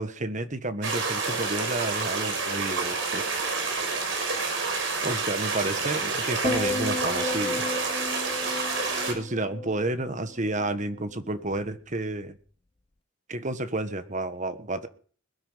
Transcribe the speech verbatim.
pues genéticamente ser superior ya es algo muy diverso. O sea, me parece que está bien que no estamos así. Pero si da un poder así a alguien con superpoderes, ¿qué, qué consecuencias va, va, va a tener?